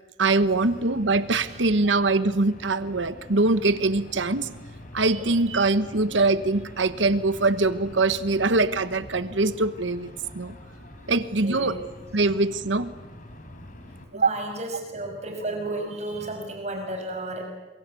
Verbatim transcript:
I want to, but till now I don't have like don't get any chance. I think uh, in future I think I can go for Jammu Kashmir or like other countries to play with snow. Like, did you Yes. play with snow? No, I just uh, prefer going to something Wonderla or